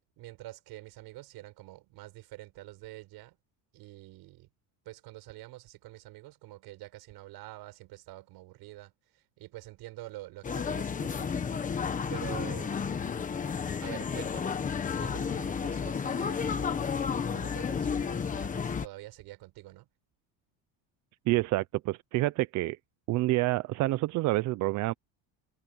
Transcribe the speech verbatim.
Mientras que mis amigos sí eran como más diferentes a los de ella y pues cuando salíamos así con mis amigos como que ella casi no hablaba, siempre estaba como aburrida y pues entiendo lo, lo que dices, pero a ver, pero todavía seguía contigo, ¿no? Sí, exacto. Pues fíjate que un día, o sea, nosotros a veces bromeábamos